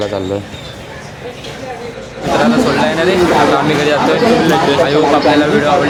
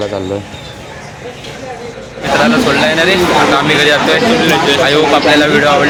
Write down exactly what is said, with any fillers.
चाललोय मित्राला सोडलाय ना रे. आता आम्ही घरी जातोय. आय होप आपल्याला व्हिडिओ आवडला.